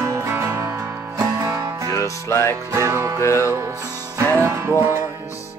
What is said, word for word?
just like little girls and boys.